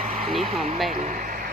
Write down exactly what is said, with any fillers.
อันนี้หอมแบ่ง